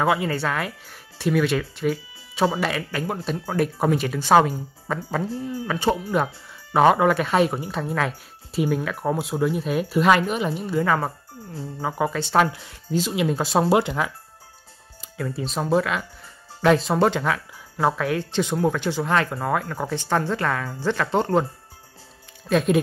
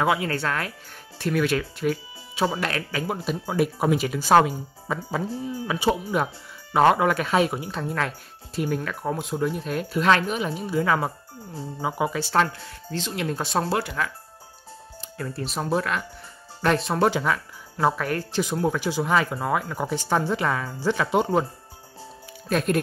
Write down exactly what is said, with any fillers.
gọi như này ra ấy thì mình phải chỉ, chỉ cho bọn đệ đánh bọn tấn bọn địch, còn mình chỉ đứng sau mình bắn bắn bắn trộm cũng được. Đó, đó là cái hay của những thằng như này. Thì mình đã có một số đứa như thế. Thứ hai nữa là những đứa nào mà nó có cái stun, ví dụ như mình có Songbird chẳng hạn. Để mình tìm Songbird đã. Đây, Songbird chẳng hạn, nó cái chiêu số một và chiêu số hai của nó ấy, nó có cái stun rất là rất là tốt luôn. Để khi địch